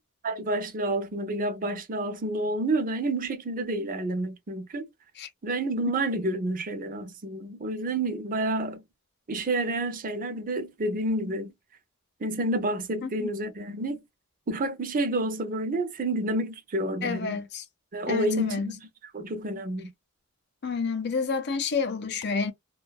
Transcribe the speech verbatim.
Hani başlığı altında, bir lab başlığı altında olmuyor da hani bu şekilde de ilerlemek mümkün. Ve hani bunlar da görünür şeyler aslında. O yüzden hani bayağı işe yarayan şeyler. Bir de dediğim gibi yani senin de bahsettiğin üzere yani ufak bir şey de olsa böyle seni dinamik tutuyor orada. Yani. Evet. Ve Evet, olayın içinde evet. tutuyor. O çok önemli. Aynen. Bir de zaten şey oluşuyor.